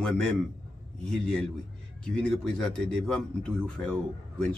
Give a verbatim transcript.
moi-même, Julien Louis, qui vient représenter des femmes, toujours faire